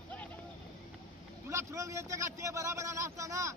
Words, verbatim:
तुला थ्रो येते का ते बराबर आला असता ना.